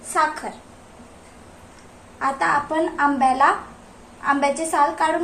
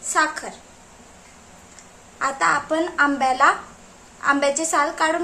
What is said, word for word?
साखर. आता आपण आंब्याला आंब्याचे साल काढून